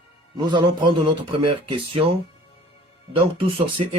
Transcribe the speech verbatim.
Nous allons prendre notre première question. Donc, tout sorcier est